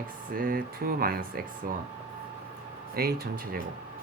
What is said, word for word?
엑스 투 마이너스 엑스 원 a 전체 제곱